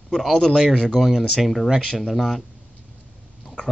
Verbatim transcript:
but all the layers are going in the same direction. They're not